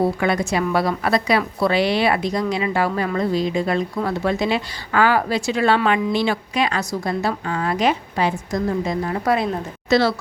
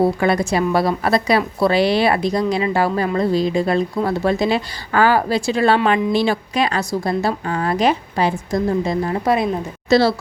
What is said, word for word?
പൂക്കളൊക്കെ ചെമ്പകം അതൊക്കെ കുറേ അധികം ഇങ്ങനെ ഉണ്ടാകുമ്പോൾ നമ്മൾ വീടുകൾക്കും അതുപോലെ തന്നെ ആ വെച്ചിട്ടുള്ള ആ മണ്ണിനൊക്കെ ആ സുഗന്ധം ആകെ പരത്തുന്നുണ്ട് എന്നാണ് പറയുന്നത്. ഇത് നോക്കൂ,